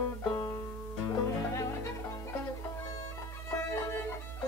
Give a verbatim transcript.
(no speech)